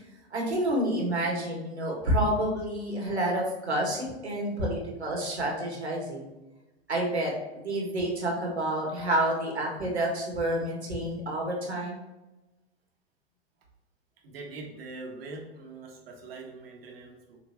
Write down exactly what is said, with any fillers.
I can only imagine, you know, probably a lot of gossip and political strategizing. I bet. Did they talk about how the aqueducts were maintained over time? They did. They were mm, specialized maintenance